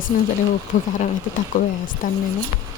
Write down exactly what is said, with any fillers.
సరే ఉప్పు కారం అయితే తక్కువ వేస్తాను నేను.